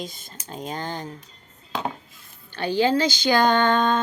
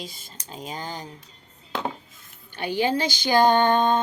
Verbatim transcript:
Ayan. Ayan na siya.